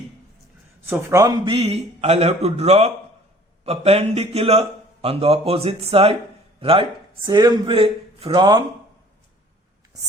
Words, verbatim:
So from B, I'll have to drop perpendicular on the opposite side, right? Same way from